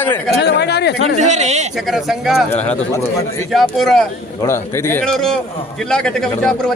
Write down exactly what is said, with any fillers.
ಶಿಕ್ಷಕರ ಸಂಘ ವಿಜಾಪುರ ಬೆಂಗಳೂರು ಜಿಲ್ಲಾ ಘಟಕ ವಿಜಾಪುರ